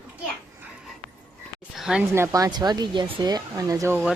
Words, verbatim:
સાંજના પાંચ વાગી ગયા છે અને જો